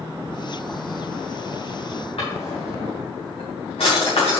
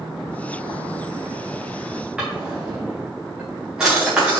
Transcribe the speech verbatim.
(no speech)